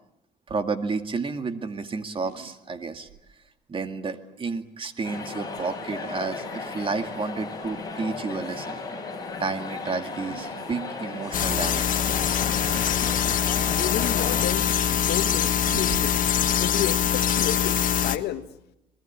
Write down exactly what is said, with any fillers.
Probably chilling with the missing socks, I guess. Then the ink stains your pocket as if life wanted to teach you a lesson. Tiny tragedies, big emotional damage. Even modern filmmakes use it. So do you expect to make it silence?